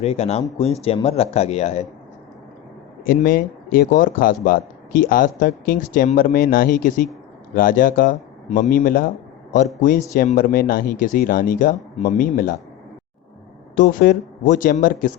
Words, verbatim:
कमरे का नाम क्वींस चैम्बर रखा गया है। इनमें एक और ख़ास बात कि आज तक किंग्स चैम्बर में ना ही किसी राजा का मम्मी मिला और क्वींस चैम्बर में ना ही किसी रानी का मम्मी मिला। तो फिर वो चैम्बर किस